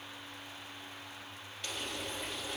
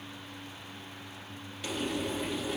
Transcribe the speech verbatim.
(no speech)